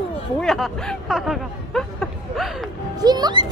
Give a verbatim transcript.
뭐야 하다가